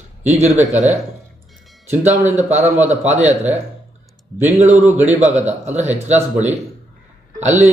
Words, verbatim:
ಹೀಗಿರಬೇಕಾದ್ರೆ ಚಿಂತಾಮಣಿಯಿಂದ ಪ್ರಾರಂಭವಾದ ಪಾದಯಾತ್ರೆ ಬೆಂಗಳೂರು ಗಡಿ ಭಾಗದ ಅಂದರೆ ಹೆಚ್ ಕ್ರಾಸ್ ಬಳಿ ಅಲ್ಲಿ